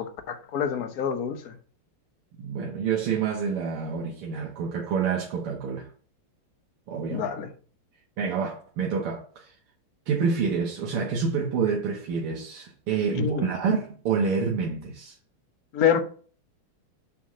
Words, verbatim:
Coca-Cola es demasiado dulce. Bueno, yo soy más de la original. Coca-Cola es Coca-Cola. Obvio. Dale. Venga, va, me toca. ¿Qué prefieres? O sea, ¿qué superpoder prefieres? Eh, ¿volar o leer mentes? Leer